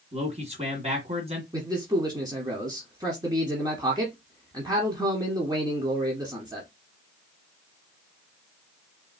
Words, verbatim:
Loki swam backwards and... With this foolishness I rose, thrust the beads into my pocket, and paddled home in the waning glory of the sunset.